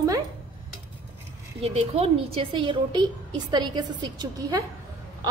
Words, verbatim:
मैं ये देखो नीचे से ये रोटी इस तरीके से सिक चुकी है